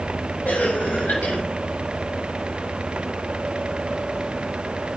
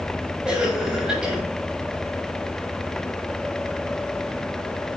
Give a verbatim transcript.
(no speech)